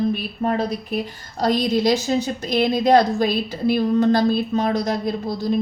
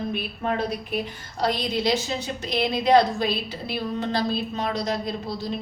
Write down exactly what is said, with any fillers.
meet ಮಾಡೋದಕ್ಕೆ ಈ relationship ಏನಿದೆ ಅದು ವೆಯ್ಟ್ ನಿಮ್ಮನ್ನು ಮೀಟ್ ಮಾಡೋದಾಗಿರ್ಬೋದು, ನಿಮ್ಮ